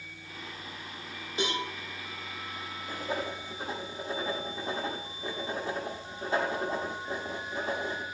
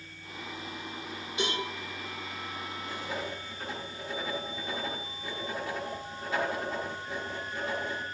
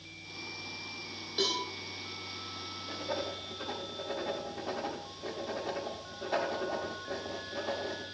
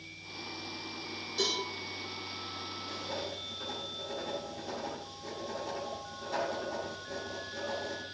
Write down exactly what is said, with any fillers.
(no speech)